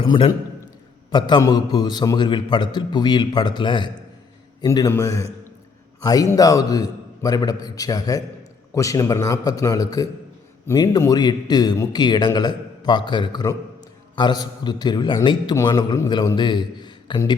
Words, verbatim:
நம்முடன் பத்தாம் வகுப்பு சமூகவியல் பாடத்தில் புவியியல் பாடத்தில் இன்று நம்ம ஐந்தாவது வரைபட பயிற்சியாக கொஸ்டின் நம்பர் நாற்பத்தி நாலுக்கு மீண்டும் ஒரு எட்டு முக்கிய இடங்களை பார்க்க இருக்கிறோம். அரசு பொதுத் தேர்வில் அனைத்து மாணவர்களும் இதில் வந்து கண்டிப்பாக